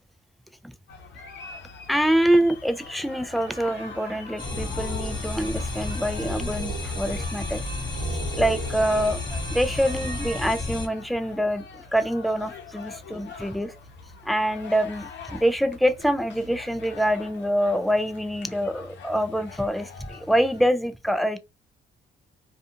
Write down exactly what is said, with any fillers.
And education is also important, like people need to understand why urban forest matters. Like uh, they shouldn't be, as you mentioned, uh, cutting down of trees to reduce, and um, they should get some education regarding uh, why we need uh, urban forest, why does it co- uh,